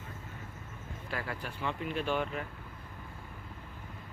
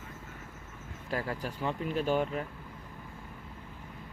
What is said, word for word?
का चश्मा पहन के दौड़ रहा है।